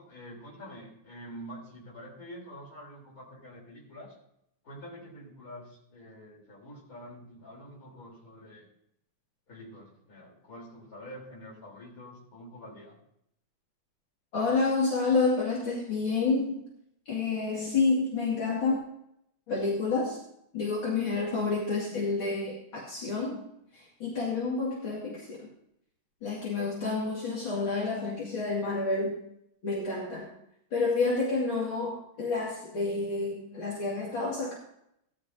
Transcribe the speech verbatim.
Eh, cuéntame, em, va- si te parece bien, podemos hablar un poco acerca de películas. Cuéntame qué películas eh, te gustan. Habla un poco sobre películas en general. ¿Cuáles te gusta ver? ¿Géneros favoritos? Pon un poco al día. Hola Gonzalo, espero estés bien. Eh, sí, me encantan películas. Digo que mi género favorito es el de acción y tal vez un poquito de ficción. Las que me gustan mucho son las de la franquicia de Marvel, me encantan. Pero fíjate que no las de las que han estado sacando.